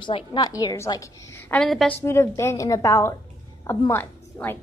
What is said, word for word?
like, not years, like, I'm in the best mood I've been in about a month, like,